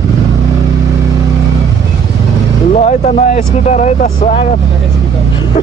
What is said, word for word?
ल है त नयाँ स्कुटर है त स्वागत।